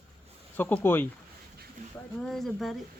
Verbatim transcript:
চকু কই? ওই যে বাড়ি